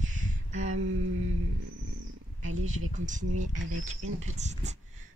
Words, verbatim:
Euh, allez, je vais continuer avec une petite